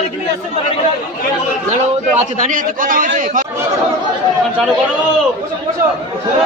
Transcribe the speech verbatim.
দাঁড়িয়ে আছে কথা হয়েছে।